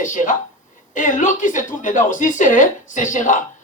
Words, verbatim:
séchera. Et l'eau qui se trouve dedans aussi, c'est séchera.